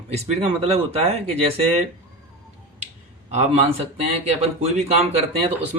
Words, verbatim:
speed का मतलब होता है कि जैसे आप मान सकते हैं कि अपन कोई भी काम करते हैं तो उसमें